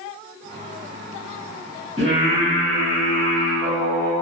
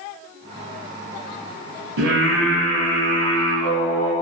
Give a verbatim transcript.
(no speech)